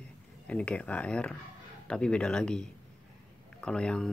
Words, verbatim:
N G K R, tapi beda lagi. Kalau yang